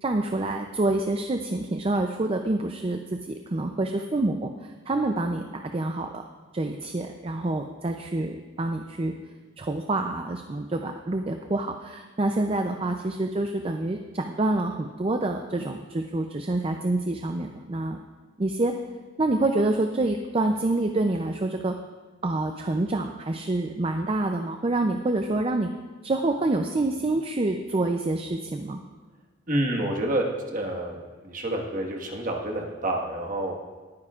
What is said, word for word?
站出来做一些事情，挺身而出的并不是自己，可能会是父母，他们帮你打点好了这一切，然后再去帮你去筹划啊什么，就把路给铺好。那现在的话，其实就是等于斩断了很多的这种支柱，只剩下经济上面的那一些。那你会觉得说这一段经历对你来说，这个呃成长还是蛮大的吗？会让你或者说让你之后更有信心去做一些事情吗？嗯，我觉得呃你说的很对，就是成长真的很大。然后